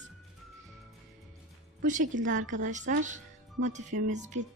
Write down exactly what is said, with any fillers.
Bu şekilde arkadaşlar motifimiz bitti.